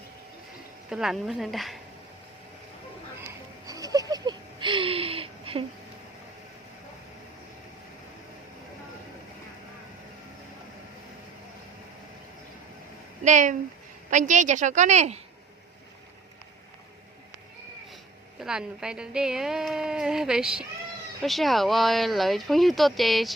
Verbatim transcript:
ตัวหลันมันนั่นได้เดมปัญเจจะสก็เนี่ยตัวหลันไปเด้อไปไปเสียว่าเลยพวกยูโตเจ